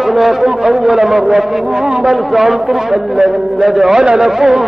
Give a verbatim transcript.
خلقناكم أول مرة بل زعمتم أن لن نجعل لكم